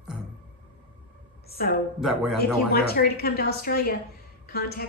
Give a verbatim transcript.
Um, so that way I if know you I want have... Terry to come to Australia, contact